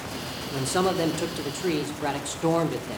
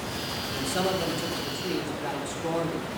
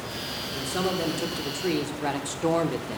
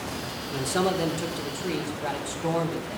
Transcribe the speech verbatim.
When some of them took to the trees, Braddock stormed at them.